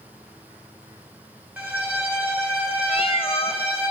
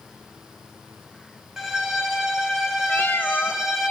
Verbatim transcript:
(no speech)